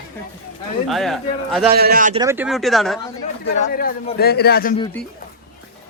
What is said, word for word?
അതെ അതാ അച്ഛനെ പറ്റിയ ബ്യൂട്ടി ഇതാണ് രാജൻ ബ്യൂട്ടി.